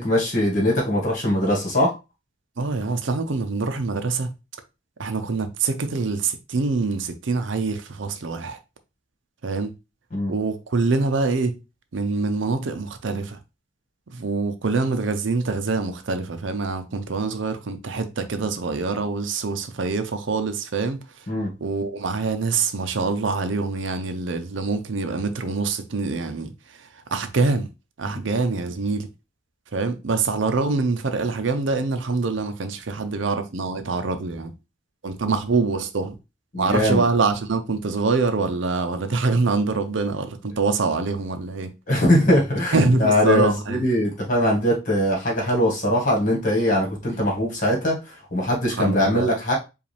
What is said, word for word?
تمشي دنيتك وما تروحش المدرسة صح؟ اه يا اصل احنا كنا بنروح المدرسة. احنا كنا سكة الستين ستين عيل في فصل واحد، فاهم؟ مم. وكلنا بقى ايه، من من مناطق مختلفة، وكلنا متغذين تغذية مختلفة، فاهم؟ انا كنت وانا صغير كنت حتة كده صغيرة وس- وسفيفة خالص، فاهم؟ مم. ومعايا ناس ما شاء الله عليهم، يعني اللي اللي ممكن يبقى متر ونص اتنين يعني، أحجام أحجام يا زميلي، فاهم؟ بس على الرغم من فرق الأحجام ده، إن الحمد لله ما كانش في حد بيعرف إن هو يتعرض لي يعني. كنت محبوب وسطهم. معرفش بقى جامد. هل عشان أنا كنت صغير، ولا ولا دي حاجة من عند ربنا، ولا كنت واسع عليهم، ولا إيه؟ مش عارف يعني يا الصراحة يعني. زميلي انت فاهم عن ديت حاجة حلوة الصراحة ان انت ايه يعني كنت انت محبوب ساعتها ومحدش كان الحمد بيعمل لله. لك حاجة.